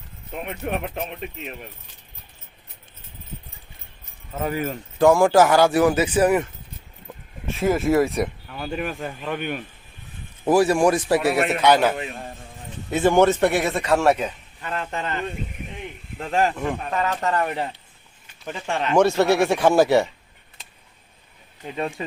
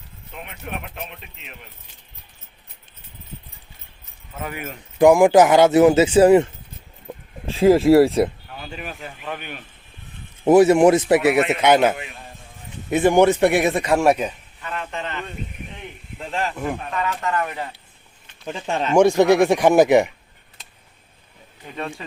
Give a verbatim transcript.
tomato আবার tomato কি হবে হারা জীবন টমেটো হারা জীবন দেখছি আমি শুয়ে শুয়ে হইছে আমাদের কাছে হারা জীবন ওই যে মরিচ পেকে গেছে খায় না এই যে মরিচ পেকে গেছে খান না কে তারা তারা এই দাদা তারা তারা ওইটা ওটা তারা মরিচ পেকে গেছে খান না কে এটা হচ্ছে